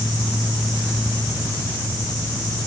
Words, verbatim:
(no speech)